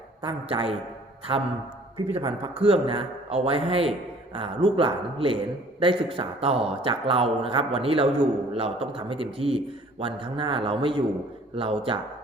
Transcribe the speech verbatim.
ตั้งใจทำพิพิธภัณฑ์พระเครื่องนะเอาไว้ให้ลูกหลานเหลนได้ศึกษาต่อจากเรานะครับวันนี้เราอยู่เราต้องทำให้เต็มที่วันข้างหน้าเราไม่อยู่เราจะ